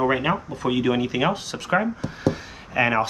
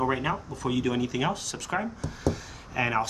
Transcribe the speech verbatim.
Right now, before you do anything else, subscribe, and I'll